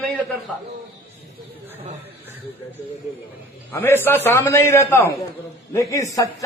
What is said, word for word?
नहीं करता, हमेशा सामने ही रहता हूँ, लेकिन सच्चा